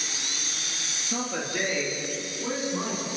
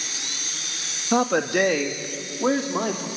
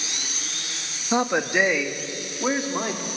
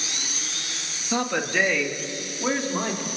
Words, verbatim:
Papa Day, where's my